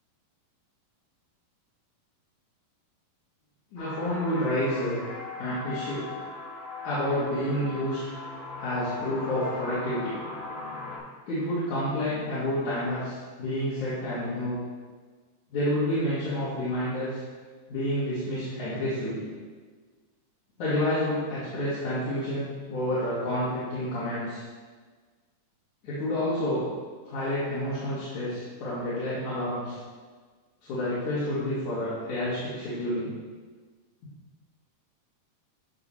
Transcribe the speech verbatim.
The phone would raise uh, an issue about being used as proof of productivity. It would complain about timers being set and ignored. There would be mention of reminders being dismissed aggressively. The device would express confusion over uh, conflicting commands. It would also highlight emotional stress from deadline alarms, so the request would be for uh, realistic scheduling.